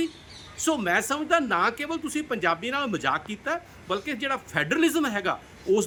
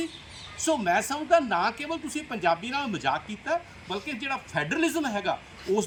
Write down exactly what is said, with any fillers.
ਸੋ ਮੈਂ ਸਮਝਦਾ ਨਾ ਕੇਵਲ ਤੁਸੀਂ ਪੰਜਾਬੀ ਨਾਲ ਮਜ਼ਾਕ ਕੀਤਾ, ਬਲਕਿ ਜਿਹੜਾ ਫੈਡਰਲਿਜ਼ਮ ਹੈਗਾ ਉਸ